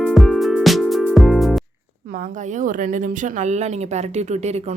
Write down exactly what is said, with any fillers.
மாங்காயை ஒரு ரெண்டு நிமிஷம் நல்லா நீங்கள் பரட்டி விட்டுட்டே இருக்கணும்.